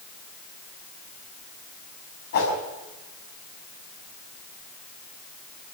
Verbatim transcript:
(no speech)